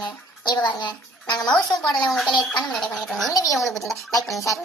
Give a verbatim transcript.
இப்போ பாருங்க நாங்கள் மவுஸும் போடலை உங்களுக்கு லேட் பண்ண முன்னாடி பண்ணிட்டு இந்த வீடியோ உங்களுக்கு பிடிச்சிருந்தா லைக் பண்ணுங்க, ஷேர்